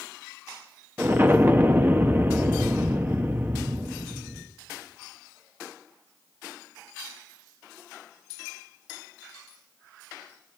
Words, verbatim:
(no speech)